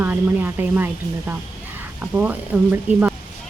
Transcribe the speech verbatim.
നാല് മണി ആ ടൈം ആയിട്ടുണ്ട് കേട്ടോ. അപ്പോൾ ഈ